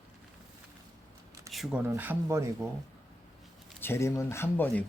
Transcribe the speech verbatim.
휴거는 한 번이고 재림은 한 번이고